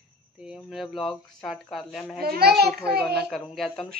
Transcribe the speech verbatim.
ਤੇ ਹੁਣ ਮੇਰਾ ਵਲੌਗ ਸਟਾਰਟ ਕਰ ਲਿਆ। ਮੈਂ ਜਿੰਨਾ ਸ਼ੂਟ ਹੋਏਗਾ ਉਹਨਾਂ ਕਰੂੰਗੀ। ਤੁਹਾਨੂੰ